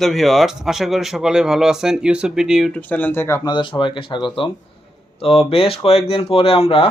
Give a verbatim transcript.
তো ভিউয়ার্স, আশা করি সকলে ভালো আছেন। ইউসুফ ভিডিও ইউটিউব চ্যানেল থেকে আপনাদের সবাইকে স্বাগতম। তো বেশ কয়েকদিন পরে আমরা